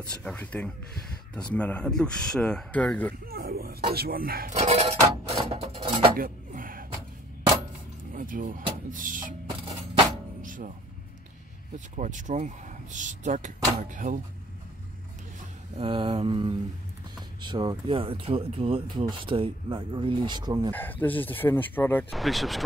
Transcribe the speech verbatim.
That's everything. Doesn't matter. It looks uh, very good. I want this one. There we go. It will. It's so. It's quite strong. It's stuck like hell. Um, so yeah, it will. It will. It will stay like really strong. In. This is the finished product. Please subscribe.